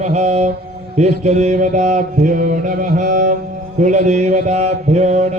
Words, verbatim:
इष्टदेवताभ्यो नमः कुलदेवताभ्यो नमः।